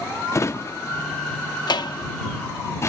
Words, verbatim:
(no speech)